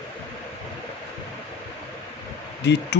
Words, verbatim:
Die